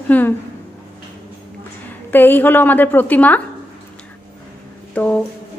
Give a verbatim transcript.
হুম তো এই হলো আমাদের প্রতিমা। তো